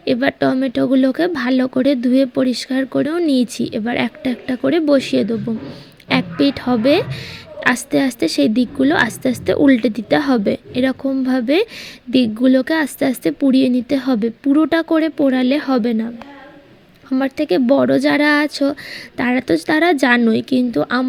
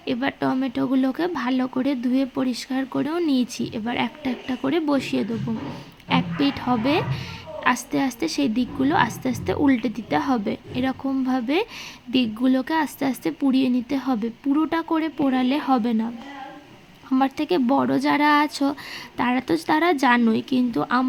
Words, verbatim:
এবার টমেটোগুলোকে ভালো করে ধুয়ে পরিষ্কার করেও নিয়েছি। এবার একটা একটা করে বসিয়ে দেবো। এক পিঠ হবে, আস্তে আস্তে সেই দিকগুলো আস্তে আস্তে উল্টে দিতে হবে। এরকমভাবে দিকগুলোকে আস্তে আস্তে পুড়িয়ে নিতে হবে, পুরোটা করে পোড়ালে হবে না। আমার থেকে বড় যারা আছো তারা তো তারা জানোই, কিন্তু